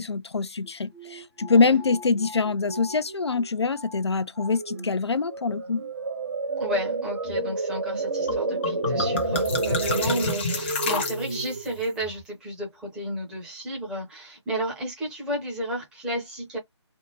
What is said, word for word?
sont trop sucrés. Tu peux même tester différentes associations, hein, tu verras, ça t'aidera à trouver ce qui te cale vraiment pour le coup. Ouais, OK, donc c'est encore cette histoire de pic de sucre probablement, mais bon, c'est vrai que j'essaierai d'ajouter plus de protéines ou de fibres. Mais alors, est-ce que tu vois des erreurs classiques